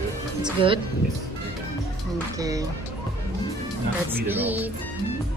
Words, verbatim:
It's good? Okay. Let's eat.